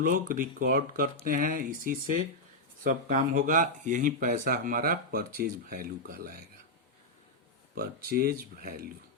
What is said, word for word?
लोग रिकॉर्ड करते हैं, इसी से सब काम होगा। यही पैसा हमारा परचेज वैल्यू कहलाएगा, परचेज वैल्यू।